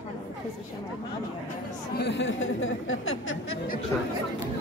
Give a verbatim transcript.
Position like money, I guess.